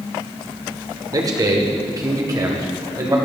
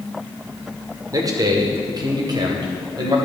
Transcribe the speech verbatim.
Next day, King decamped